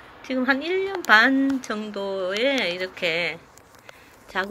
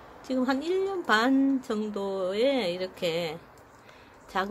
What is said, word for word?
지금 한 일 년 반 정도에 이렇게